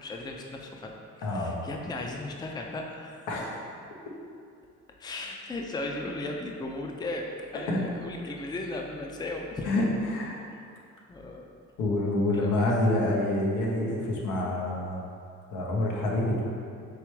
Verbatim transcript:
مش قادر يمسك نفسه فجأة. اه يا ابني عايزين نشتغل بقى. مش عايز يقول لي يا ابني الجمهور تعب، قول الكلمتين قبل ما تساوي. ولما عاد يعني يقفش مع عمر الحريري